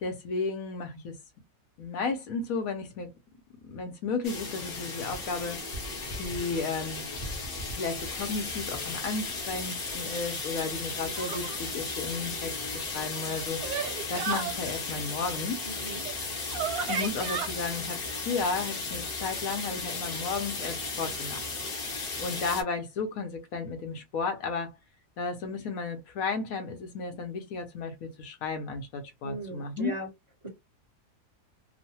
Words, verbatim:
Deswegen mache ich es meistens so, wenn ich's mir wenn es möglich ist, dass ich so die Aufgabe, die ähm, vielleicht so kognitiv auch am anstrengendsten ist oder die mir gerade so wichtig ist, irgendwie einen Text zu schreiben oder so, das mache ich halt erstmal morgens. Ich muss auch dazu sagen, ich habe früher, hatte ich eine Zeit lang, habe ich halt immer morgens erst Sport gemacht. Und daher war ich so konsequent mit dem Sport, aber da das so ein bisschen meine Primetime ist, ist mir das dann wichtiger, zum Beispiel zu schreiben, anstatt Sport zu machen. Ja.